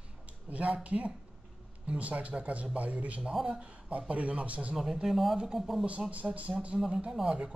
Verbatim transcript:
Já aqui, no site da Casas Bahia original, né, o aparelho novecentos e noventa e nove com promoção de setecentos e noventa e nove.